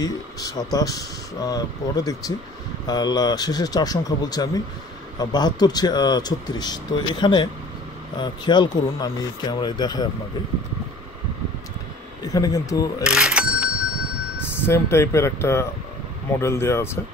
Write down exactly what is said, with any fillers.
সাতাশ পরে দেখছি শেষের চার সংখ্যা বলছি আমি বাহাত্তর ছত্রিশ। তো এখানে খেয়াল করুন, আমি ক্যামেরায় দেখাই আপনাকে, এখানে কিন্তু এই সেম টাইপের একটা মডেল দেওয়া আছে।